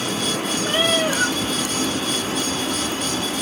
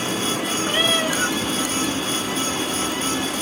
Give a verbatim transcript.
(no speech)